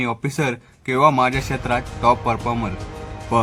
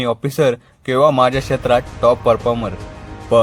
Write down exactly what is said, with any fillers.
Officer किंवा माझ्या क्षेत्रात टॉप परफॉर्मर.